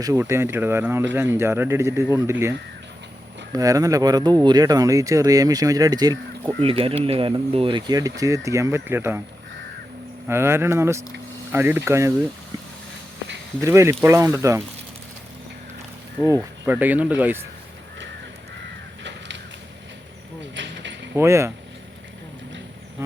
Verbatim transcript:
Shoot ചെയ്യാൻ പറ്റില്ല. കാരണം നമ്മളൊരു അഞ്ചാറ് അടി അടിച്ചിട്ട് കൊണ്ടില്ല. വേറെ ഒന്നല്ല, കുറേ ദൂരെ കേട്ടോ. നമ്മൾ ഈ ചെറിയ മെഷീൻ വെച്ചിട്ട് അടിച്ച് കൊള്ളിക്കാൻ പറ്റില്ല. കാരണം ദൂരേക്ക് അടിച്ച് എത്തിക്കാൻ പറ്റില്ല കേട്ടോ. അത് കാരണമാണ് നമ്മൾ അടി എടുക്കാഞ്ഞത്. ഇത്തിരി വലിപ്പമുള്ളതുകൊണ്ട് കേട്ടോ. ഓ പെട്ടയ്ക്കുന്നുണ്ട് ഗൈസ്. പോയാ